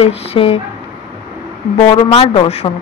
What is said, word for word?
উদ্দেশ্যে বড় মার দর্শন